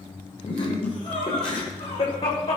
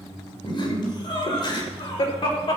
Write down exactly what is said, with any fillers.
(no speech)